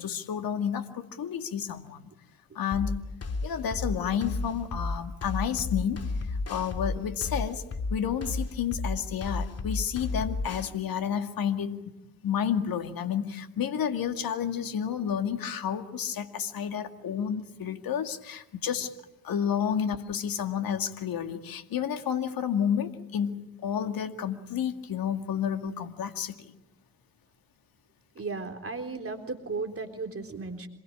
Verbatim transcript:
to slow down enough to truly see someone. And you know, there's a line from um, Anais Nin, uh, wh- which says, "We don't see things as they are; we see them as we are." And I find it mind blowing. I mean, maybe the real challenge is, you know, learning how to set aside our own filters just long enough to see someone else clearly, even if only for a moment, in all their complete, you know, vulnerable complexity. Yeah, I love the quote that you just mentioned.